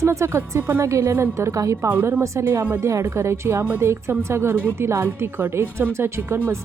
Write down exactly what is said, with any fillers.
लसणाचा कच्चेपणा गेल्यानंतर काही पावडर मसाले यामध्ये ॲड करायचे। यामध्ये एक चमचा घरगुती लाल तिखट, एक चमचा चिकन मसाला,